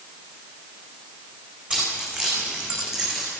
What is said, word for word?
(no speech)